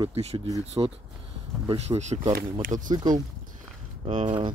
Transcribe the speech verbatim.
тысяча девятьсот, большой шикарный мотоцикл.